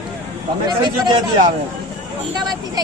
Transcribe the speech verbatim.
તમે કઈ જગ્યાએથી આવે? અમદાવાદથી